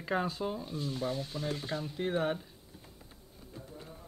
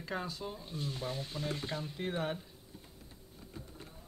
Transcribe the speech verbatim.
caso vamos a poner cantidad